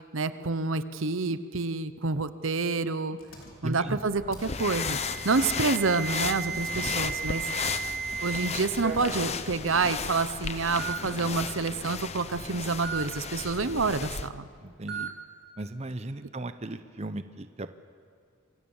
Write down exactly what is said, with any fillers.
né, com uma equipe, com roteiro, não dá pra fazer qualquer coisa. Não desprezando, né, as outras pessoas, mas hoje em dia você não pode pegar e falar assim: "Ah, vou fazer uma seleção e vou colocar filmes amadores", as pessoas vão embora da sala. Entendi. Mas imagina então aquele filme que que a